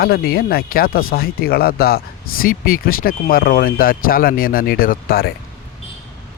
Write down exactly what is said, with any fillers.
ಚಾಲನೆಯನ್ನು ಖ್ಯಾತ ಸಾಹಿತಿಗಳಾದ C P ಕೃಷ್ಣಕುಮಾರ್ರವರಿಂದ ಚಾಲನೆಯನ್ನು ನೀಡಿರುತ್ತಾರೆ.